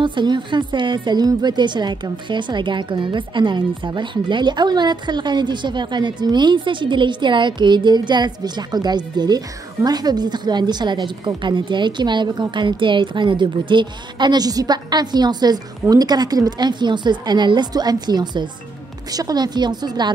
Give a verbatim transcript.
سلمي بخمسة، سلمي بوتي، شرايكم بخير؟ شرايكم بس انا راني صابه الحمد لله. اللي اول مره تدخل القناه ديال شافي القناه ما ينساش يدير الاشتراك ويدير الجرس باش يلحقوا كاع جديد ديالي. ومرحبا بلي تدخلوا عندي، ان شاء الله تعجبكم القناه تاعي كيما عجبكم القناه تاعي قناه دو بوتي. انا جو سي با انفلونسوز ونكره كلمه انفلونسوز، انا لست انفلونسوز. كيفاش نقولوا انفلونسوز بالعربي؟